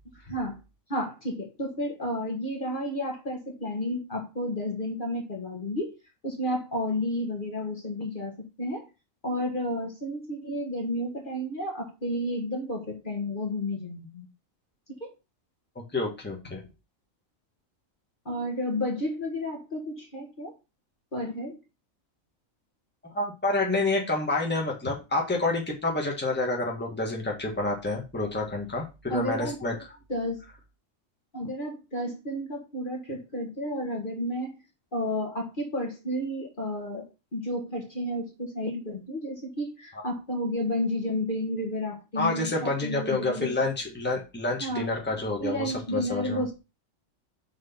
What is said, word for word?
हाँ, हाँ, ठीक है। तो फिर अ, ये रहा, ये आपका ऐसे प्लानिंग आपको दस दिन का मैं करवा दूँगी। उसमें आप औली वगैरह वो सब भी जा सकते हैं। और अ, सिंस ये गर्मियों का टाइम है, आपके लिए एकदम परफेक्ट टाइम होगा घूमने जाने का। ठीक है? Okay okay okay. और बजट वगैरह आपका कुछ है क्या पर हेड? हाँ, पर हेड नहीं, नहीं है, कंबाइन है। मतलब आपके अकॉर्डिंग कितना बजट चला जाएगा अगर हम लोग दस दिन का ट्रिप बनाते हैं पूरे उत्तराखंड का, फिर मैं अगर मैनेज आप मैं। दस अगर आप दस दिन का पूरा ट्रिप करते हैं, और अगर मैं अ, आपके पर्सनल जो खर्चे हैं उसको साइड कर दूं, जैसे कि आपका हो गया बंजी जंपिंग, रिवर हाँ, राफ्टिंग, जैसे बंजी शॉपिंग जंपिंग हो गया, फिर वगैरह, लंच लंच लंच हाँ, डिनर का जो हो गया वो सब लंच तो मैं समझ डिनर रहा वो हूँ।